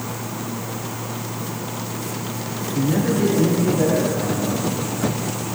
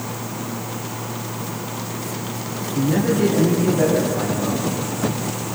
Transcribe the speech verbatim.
Never did anything better.